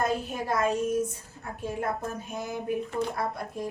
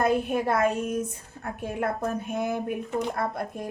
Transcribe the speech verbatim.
आई है गाइस, अकेलापन है, बिल्कुल आप अकेले